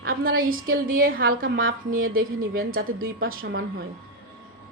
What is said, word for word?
আপনারা স্কেল দিয়ে হালকা মাপ নিয়ে দেখে নেবেন যাতে দুই পাশ সমান হয়।